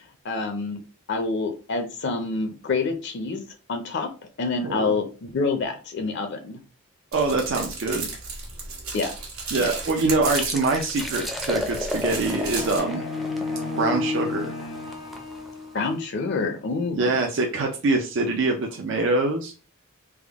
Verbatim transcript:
Um, I will add some grated cheese on top, and then Oh, I'll grill that in the oven. oh, that sounds good. Yeah. Yeah. Well, you know, all right. So my secret to good spaghetti is um brown sugar. Brown sugar. Ooh. Yes, it cuts the acidity of the tomatoes,